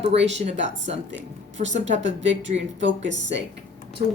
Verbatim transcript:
Inspiration about something for some type of victory and focus sake.